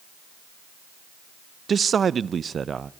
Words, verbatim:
Decidedly, said I.